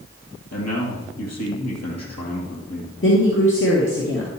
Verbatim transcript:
And now you see me finish triumphantly. Then he grew serious again.